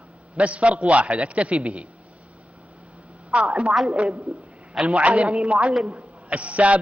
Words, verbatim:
بس فرق واحد أكتفي به. اه معلم المعلم يعني معلم السابق